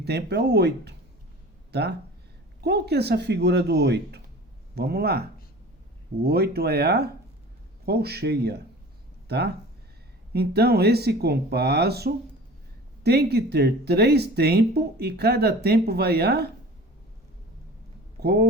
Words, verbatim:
tempo é o oito, tá? Qual que é essa figura do oito? Vamos lá. O oito é a colcheia, tá? Então, esse compasso tem que ter três tempos e cada tempo vai a colcheia.